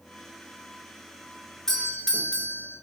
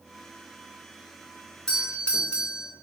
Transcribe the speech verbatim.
(no speech)